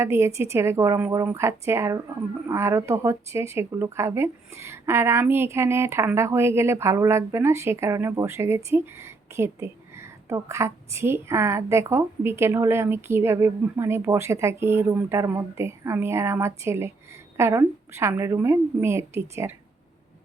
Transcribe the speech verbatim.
দিয়েছি, ছেলে গরম গরম খাচ্ছে, আর আরও তো হচ্ছে, সেগুলো খাবে। আর আমি এখানে ঠান্ডা হয়ে গেলে ভালো লাগবে না, সে কারণে বসে গেছি খেতে। তো খাচ্ছি। আর দেখো বিকেল হলে আমি কিভাবে মানে বসে থাকি এই রুমটার মধ্যে, আমি আর আমার ছেলে, কারণ সামনের রুমে মেয়ের টিচার।